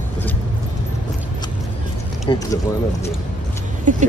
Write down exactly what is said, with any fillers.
Se ponen nerviosos.